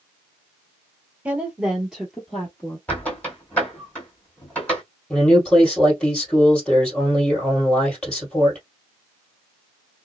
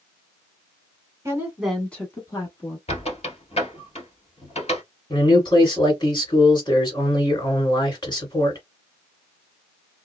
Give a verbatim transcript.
Kenneth then took the platform. In a new place like these schools, there is only your own life to support.